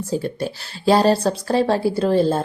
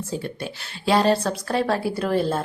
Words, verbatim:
ಸಿಗುತ್ತೆ. ಯಾರ್ಯಾರು ಸಬ್ಸ್ಕ್ರೈಬ್ ಆಗಿದ್ರು ಎಲ್ಲರೂ